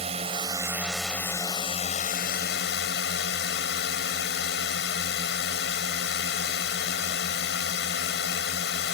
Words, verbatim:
(no speech)